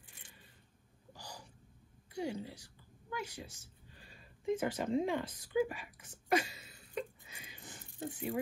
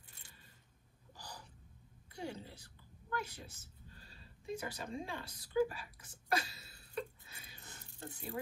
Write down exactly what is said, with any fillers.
Oh, goodness gracious. These are some nice screwbacks. Let's see, where